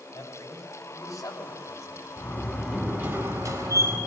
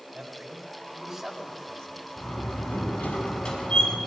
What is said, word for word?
Seven.